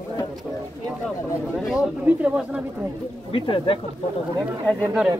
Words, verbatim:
ভিতরে বস না ভিতরে ভিতরে দেখো ফটো করে এদের ধরে